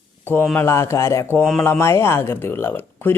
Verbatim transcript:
കോമളാകാര, കോമളമായ ആകൃതിയുള്ളവൾ. കുരു